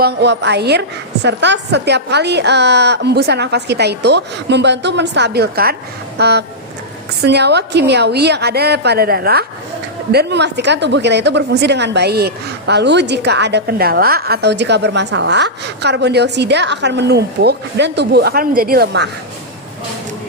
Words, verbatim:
Buang uap air, serta setiap kali uh, embusan nafas kita itu membantu menstabilkan uh, senyawa kimiawi yang ada pada darah dan memastikan tubuh kita itu berfungsi dengan baik. Lalu jika ada kendala atau jika bermasalah, karbon dioksida akan menumpuk dan tubuh akan menjadi lemah.